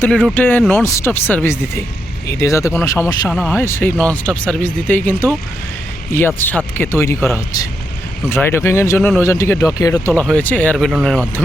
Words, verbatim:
তুলি রুটে non stop service দিতে, ঈদে যাতে কোনো সমস্যা না হয় সেই নন স্টপ সার্ভিস দিতেই কিন্তু ইয়াত সাতকে তৈরি করা হচ্ছে। ড্রাই ডকিংয়ের জন্য নৌযানটিকে ডকইয়ার্ডে তোলা হয়েছে এয়ার বেলুনের মাধ্যমে।